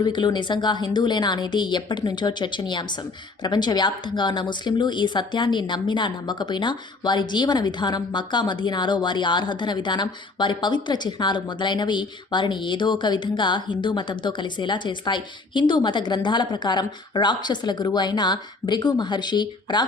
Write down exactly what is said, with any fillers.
పూర్వీకులు నిజంగా హిందువులేనా అనేది ఎప్పటి నుంచో చర్చనీయాంశం. ప్రపంచవ్యాప్తంగా ఉన్న ముస్లింలు ఈ సత్యాన్ని నమ్మినా నమ్మకపోయినా వారి జీవన విధానం, మక్కా మదీనాలో వారి ఆరాధన విధానం, వారి పవిత్ర చిహ్నాలు మొదలైనవి వారిని ఏదో ఒక విధంగా హిందూ మతంతో కలిసేలా చేస్తాయి. హిందూ మత గ్రంథాల ప్రకారం రాక్షసుల గురువు అయిన భృగు మహర్షి